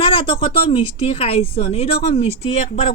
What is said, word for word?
আপনারা তো কত মিষ্টি খাইছেন, এরকম মিষ্টি একবার